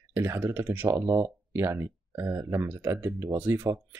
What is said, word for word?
اللي حضرتك ان شاء الله يعني آه لما تتقدم لوظيفة